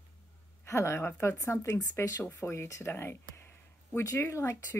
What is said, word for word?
Hello, I've got something special for you today. Would you like to